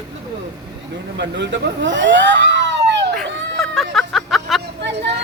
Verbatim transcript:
Nung naman, nul, diba?